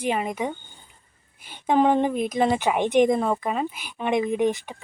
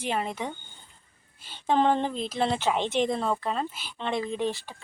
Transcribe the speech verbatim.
ാണിത് നമ്മളൊന്ന് വീട്ടിലൊന്ന് ട്രൈ ചെയ്ത് നോക്കണം. ഞങ്ങളുടെ വീഡിയോ ഇഷ്ടപ്പെട്ടു